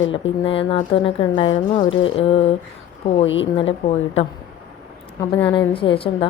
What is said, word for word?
ഇല്ല. പിന്നെ നാത്തൂനൊക്കെ ഉണ്ടായിരുന്നു, അവർ പോയി, ഇന്നലെ പോയിട്ടോ. അപ്പോൾ ഞാൻ അതിന് ശേഷം എന്താ